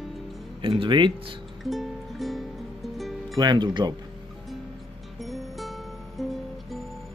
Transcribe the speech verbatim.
and wait to end the job.